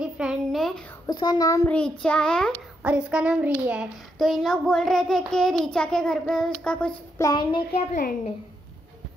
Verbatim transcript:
मेरी फ्रेंड ने, उसका नाम रीचा है और इसका नाम रिया है। तो इन लोग बोल रहे थे कि रीचा के घर पे उसका कुछ प्लान है। क्या प्लान है?